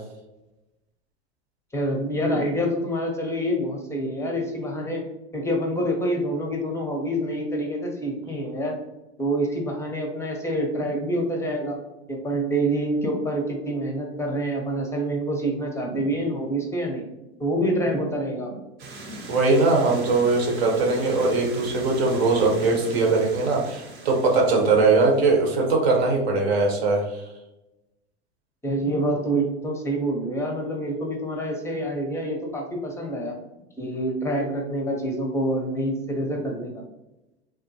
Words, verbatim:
खैर यार, आइडिया तो तुम्हारा चलो ये बहुत सही है यार, इसी बहाने, क्योंकि अपन को देखो ये दोनों की दोनों हॉबीज नई तरीके से सीखनी है यार, तो इसी बहाने अपना ऐसे ट्रैक भी होता जाएगा कि अपन डेली इनके ऊपर कितनी मेहनत कर रहे हैं, अपन असल में इनको सीखना चाहते भी हैं इन हॉबीज को या नहीं, तो वो भी ट्रैक होता रहेगा अपना। वही ना, हम तो ऐसे करते रहेंगे और एक दूसरे को जब रोज अपडेट्स दिया करेंगे ना, तो पता चलता रहेगा कि फिर तो करना ही पड़ेगा ऐसा है। यार ये बात तो एकदम सही बोल रहे हो यार, मतलब मेरे को भी तुम्हारा ऐसे आइडिया ये तो काफी पसंद आया कि ट्रैक रखने का चीजों को और नई सिरे से करने का।